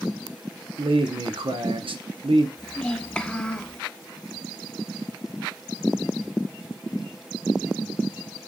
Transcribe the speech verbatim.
Leave me, class. Leave.